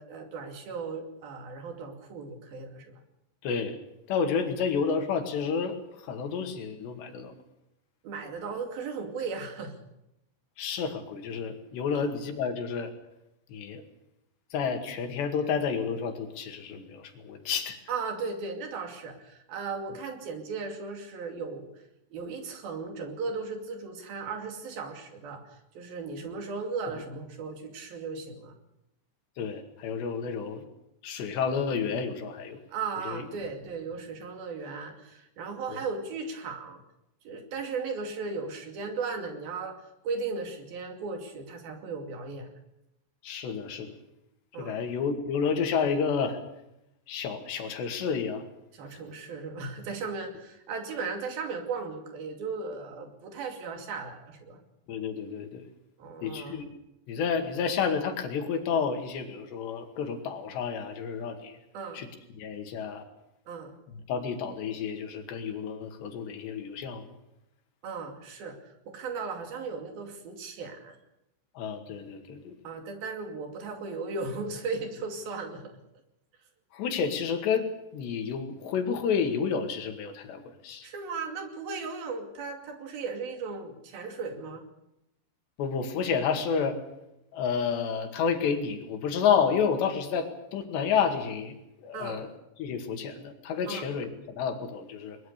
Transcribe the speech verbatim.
呃短袖呃，然后短裤就可以了，是吧？对，但我觉得你在游轮上其实很多东西都买得到，买得到，可是很贵呀、是很贵。就是游轮，你基本上就是你在全天都待在游轮上，都其实是没有什么问题的。啊，对对，那倒是。呃，我看简介说是有有一层整个都是自助餐，二十四小时的，就是你什么时候饿了，什么时候去吃就行了。对，还有这种那种水上乐园，有时候还有，啊我觉得啊，对对，有水上乐园，然后还对。有剧场，就是但是那个是有时间段的，你要规定的时间过去，它才会有表演。是的，是的，就感觉嗯，游游轮就像一个小小城市一样。小城市是吧？在上面啊，基本上在上面逛就可以，就呃不太需要下来了，是吧？对对对对对，你哦，去你在你在下面，它肯定会到一些，比如说各种岛上呀，就是让你去嗯体验一下嗯。当地岛的一些就是跟游轮合作的一些旅游项目。嗯，是我看到了，好像有那个浮潜啊，对对对对对，啊，但但是我不太会游泳，所以就算了。浮潜其实跟你游会不会游泳其实没有太大关系。是吗？那不会游泳，它它不是也是一种潜水吗？不不，浮潜它是，呃，它会给你，我不知道，因为我当时是在东南亚进行，呃，嗯进行浮潜的，它跟潜水有嗯很大的不同，就是